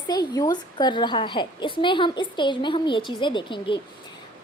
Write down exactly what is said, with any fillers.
से यूज़ कर रहा है। इसमें हम इस स्टेज में हम ये चीज़ें देखेंगे।